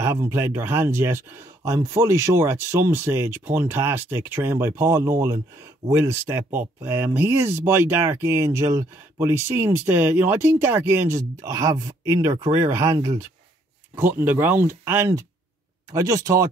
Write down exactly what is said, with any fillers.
haven't played their hands yet. I'm fully sure at some stage Puntastic, trained by Paul Nolan, will step up. Um, he is by Dark Angel, but he seems to, you know, I think Dark Angels have in their career handled cutting the ground, and I just thought